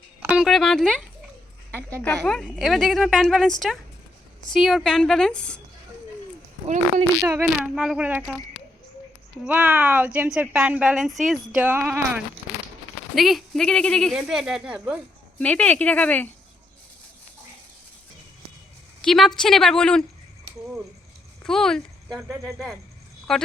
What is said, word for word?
কেমন করে বাঁধলে কাপড়? এবার দেখি তোমার প্যান্ট ব্যালেন্সটা, সি ওর প্যান্ট ব্যালেন্স। ওরকম করলে কিন্তু হবে না, ভালো করে দেখাও। ওয়াও, জেমসের প্যান্ট ব্যালেন্স ইজ ডান। দেখি দেখি দেখি দেখি মেপে কি দেখাবে? কি মাপছেন এবার বলুন? ফুল ফুল